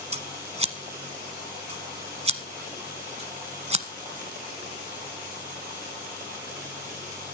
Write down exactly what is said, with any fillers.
(no speech)